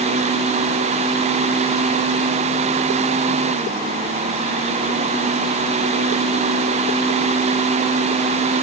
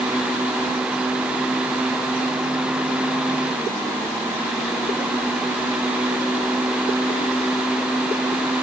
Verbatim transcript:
(no speech)